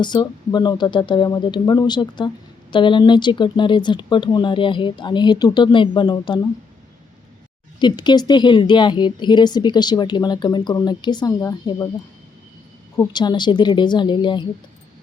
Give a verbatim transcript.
कसं बनवता त्या तव्यामध्ये तुम्ही बनवू शकता. तव्याला न चिकटणारे, झटपट होणारे आहेत आणि हे तुटत नाहीत बनवताना. तितकेच ते हेल्दी आहेत. ही रेसिपी कशी वाटली मला कमेंट करून नक्की सांगा. हे बघा खूप छान असे धिरडे झालेले आहेत.